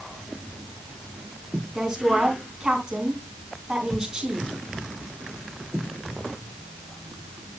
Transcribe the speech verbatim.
Goes Dora, Captain. That means chief.